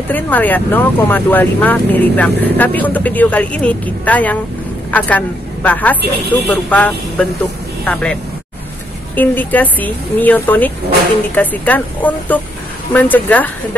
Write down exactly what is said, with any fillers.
Malia nol koma dua lima miligram. Tapi untuk video kali ini kita yang akan bahas yaitu berupa bentuk tablet. Indikasi myotonik diindikasikan untuk mencegah